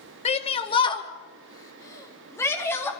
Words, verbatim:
Leave me alone! Leave me alone!